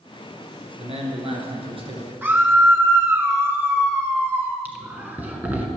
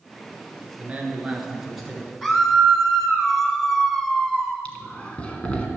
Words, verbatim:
Sebenarnya gimana, terus ke